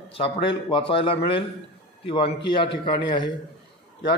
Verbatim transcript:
सापडेल, वाचायला मिळेल ती वांकी या ठिकाणी आहे। या